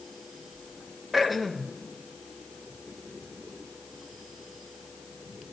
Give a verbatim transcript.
(no speech)